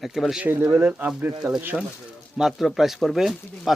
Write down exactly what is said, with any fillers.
একেবারে সেই লেভেলের আপডেট কালেকশন, মাত্র প্রাইস পড়বে